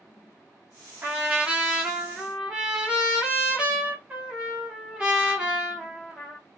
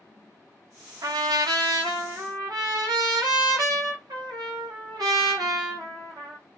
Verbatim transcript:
(no speech)